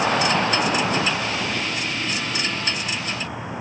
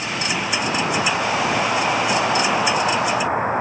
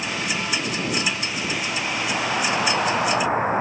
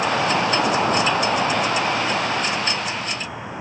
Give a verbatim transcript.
(no speech)